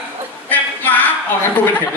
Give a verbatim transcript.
เห็บหมาอ๋องั้นกูเป็นเห็บ